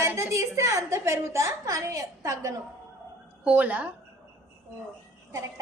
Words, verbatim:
ఎంత తీస్తే అంత పెరుగుతా కానీ తగ్గను హోలా కరెక్ట్